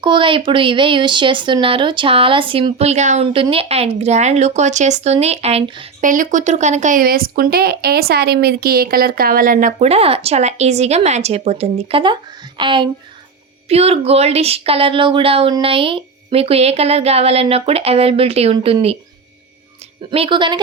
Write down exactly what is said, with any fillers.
ఎక్కువగా ఇప్పుడు ఇవే యూజ్ చేస్తున్నారు. చాలా సింపుల్గా ఉంటుంది అండ్ గ్రాండ్ లుక్ వచ్చేస్తుంది. అండ్ పెళ్లి కూతురు కనుక ఇది వేసుకుంటే ఏ శారీ మీదకి ఏ కలర్ కావాలన్నా కూడా చాలా ఈజీగా మ్యాచ్ అయిపోతుంది కదా. అండ్ ప్యూర్ గోల్డిష్ కలర్లో కూడా ఉన్నాయి. మీకు ఏ కలర్ కావాలన్నా కూడా అవైలబిలిటీ ఉంటుంది. మీకు కనుక